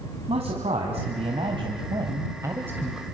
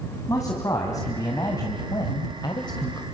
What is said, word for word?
My surprise can be imagined when, at its conclusion,